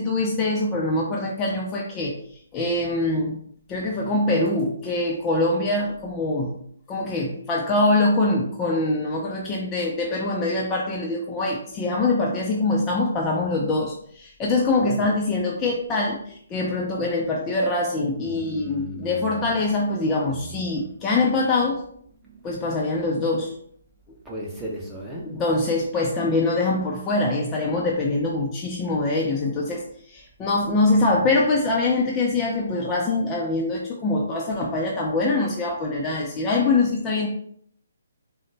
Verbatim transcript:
tuviste eso, pero no me acuerdo en qué año fue que, em, creo que fue con Perú, que Colombia como, como que Falcao habló con, con, no me acuerdo quién, de, de Perú en medio del partido y les dijo como, hey, si dejamos de partido así como estamos, pasamos los dos. Entonces como que estaban diciendo, ¿qué tal que de pronto en el partido de Racing y de Fortaleza, pues digamos, si quedan empatados, pues pasarían los dos? Puede ser eso, ¿eh? Entonces, pues también nos dejan por fuera y estaremos dependiendo muchísimo de ellos. Entonces, no, no se sabe. Pero pues había gente que decía que pues Racing, habiendo hecho como toda esta campaña tan buena, no se iba a poner a decir, ay, bueno, sí está bien.